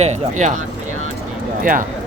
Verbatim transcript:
Yeah. Yeah. Yeah.